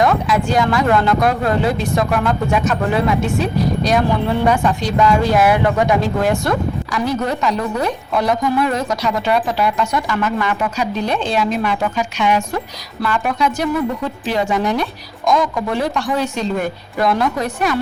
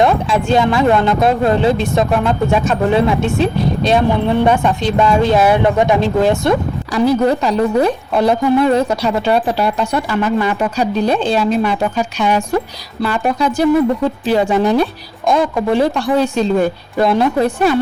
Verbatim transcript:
আজি আমাক ৰনকৰ ঘৰলৈ বিশ্বকৰ্মা পূজা খাবলৈ মাতিছিল। এয়া মুনমুন বা চাফি বা আৰু ইয়াৰ লগত আমি গৈ আছোঁ। আমি গৈ পালোগৈ। অলপ সময় ৰৈ কথা বতৰা পতাৰ পাছত আমাক মাহ প্ৰসাদ দিলে। এয়া আমি মাহ প্ৰসাদ খাই আছোঁ। মাহ প্ৰসাদ যে মোৰ বহুত প্ৰিয় জানেনে? অঁ, ক'বলৈ পাহৰিছিলোঁৱেই, ৰনক হৈছে আমাৰ